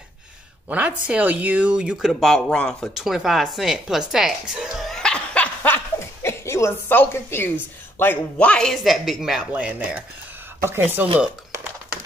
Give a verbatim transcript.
When I tell you, you could have bought Ron for twenty-five cents plus tax. He was so confused. Like, why is that big map laying there? Okay, so look.